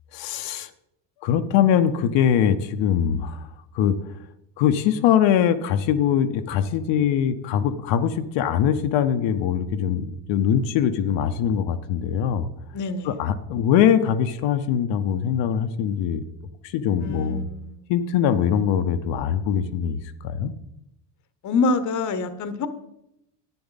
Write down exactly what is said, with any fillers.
그렇다면 그게 지금 그 그 시설에 가시고 이 가시지 가고 가고 싶지 않으시다는 게 뭐 이렇게 좀 좀 눈치로 지금 아시는 것 같은데요. 그 네네. 아 왜 가기 싫어하신다고 생각을 하시는지 혹시 좀 뭐 음. 힌트나 뭐 이런 거라도 알고 계신 게 있을까요? 엄마가 약간 평